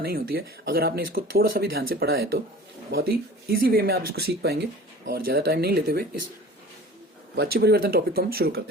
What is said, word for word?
नहीं होती है। अगर आपने इसको थोड़ा सा भी ध्यान से पढ़ा है तो बहुत ही इजी वे में आप इसको सीख पाएंगे। और ज्यादा टाइम नहीं लेते हुए इस वाच्य परिवर्तन टॉपिक को हम शुरू करते हैं।